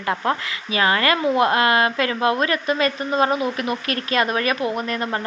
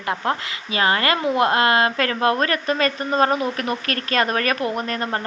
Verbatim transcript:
അപ്പോൾ ഞാൻ മൂ പെരുമ്പാവൂർ എത്തും എത്തും എന്ന് പറഞ്ഞ് നോക്കി നോക്കിയിരിക്കുക അതുവഴിയാണ് പോകുന്നതെന്ന് പറഞ്ഞു.